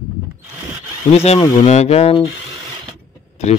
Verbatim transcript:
Ini saya menggunakan drifter